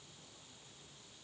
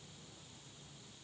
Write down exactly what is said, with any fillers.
(no speech)